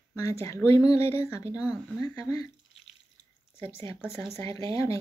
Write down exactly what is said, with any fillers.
มาจ้ะลุยมือเลยเด้อค่ะพี่น้องมาค่ะมาแสบๆก็สาวๆแล้วใน